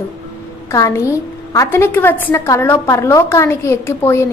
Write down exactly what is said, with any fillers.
కానీ అతనికి వచ్చిన కలలో పరలోకానికి ఎక్కిపోయే